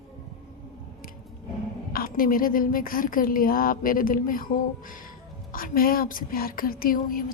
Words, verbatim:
आपने मेरे दिल में घर कर लिया, आप मेरे दिल में हो और मैं आपसे प्यार करती हूँ, ये